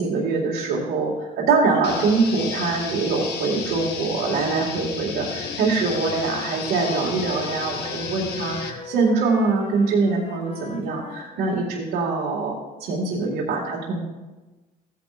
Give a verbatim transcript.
几个月的时候，呃，当然了，中途他也有回中国，来来回回的。开始我俩还在聊一聊呀，我还问他现状啊，跟这位男朋友怎么样。那一直到前几个月吧，他通